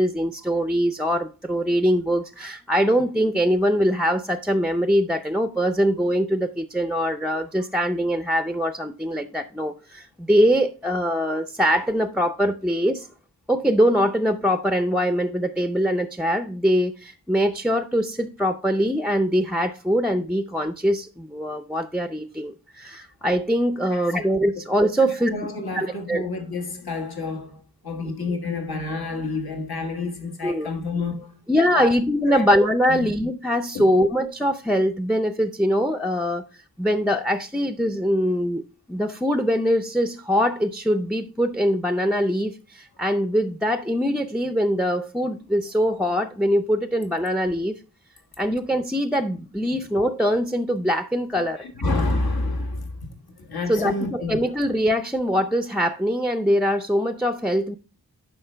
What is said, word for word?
in stories or through reading books. I don't think anyone will have such a memory that, you know, person going to the kitchen or uh, just standing and having or something like that. No, they uh, sat in a proper place. Okay, though not in a proper environment with a table and a chair, they made sure to sit properly and they had food and be conscious uh, what they are eating. I think uh, there is also physical also love to go connected. with this culture of eating it in a banana leaf, and families inside come from a Yeah, eating in a banana leaf has so much of health benefits, you know. Uh, when the actually it is in the food when it's just hot, it should be put in banana leaf, and with that immediately when the food is so hot, when you put it in banana leaf, and you can see that leaf no turns into black in color. So that is a absolutely. chemical reaction what is happening, and there are so much of health